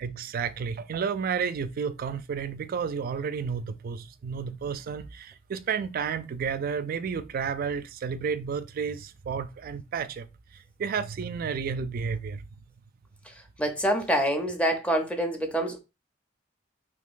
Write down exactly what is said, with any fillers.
Exactly. In love marriage, you feel confident because you already know the pos- know the person. You spend time together. Maybe you traveled, celebrate birthdays, fought, and patch up. You have seen a real behavior. But sometimes that confidence becomes